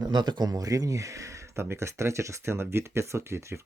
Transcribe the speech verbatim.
на такому рівні, там якась третя частина від п'ятсот літрів.